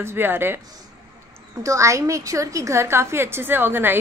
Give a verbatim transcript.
भी आ रहे हैं, तो आई मेक श्योर कि घर काफ़ी अच्छे से ऑर्गेनाइज